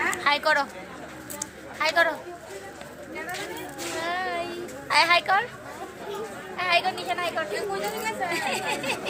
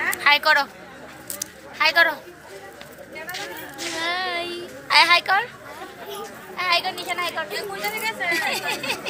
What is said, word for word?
High করো, high করো, high high high কর, হাই কর নিশান, হাই কর।